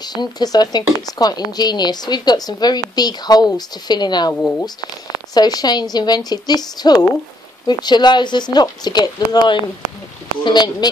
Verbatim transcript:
because I think it's quite ingenious. We've got some very big holes to fill in our walls, so Shane's invented this tool which allows us not to get the lime cement mix